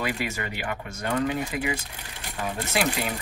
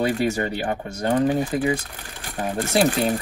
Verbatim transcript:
I believe these are the Aquazone minifigures, uh, but the same theme.